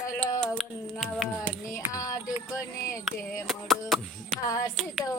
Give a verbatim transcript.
ఉన్నవారిని ఆదుకునే దేవుడు, ఆశతో